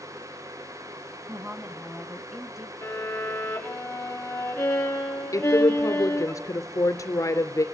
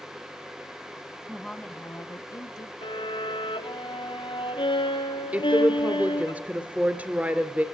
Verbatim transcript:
Muhammad, however, injured. If the Republicans could afford to write a victory